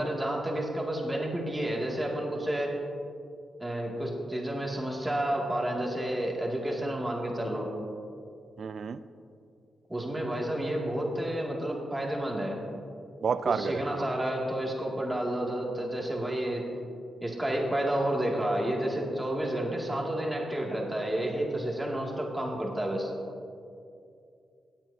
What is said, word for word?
जहां तक इसका बस बेनिफिट ये है, जैसे अपन कुछ अ, कुछ चीजों में समस्या पा रहे हैं, जैसे एजुकेशन में मान के चल लो, हम्म हम्म। उसमें भाई साहब ये बहुत मतलब फायदेमंद है। बहुत कुछ कारगर है। सीखना चाह रहा है तो इसको ऊपर डाल दो, तो, तो जैसे भाई इसका एक फायदा और देखा, ये जैसे चौबीस घंटे सातों दिन एक्टिवेट रहता है, यही तो सिस्टम नॉन स्टॉप काम करता है बस।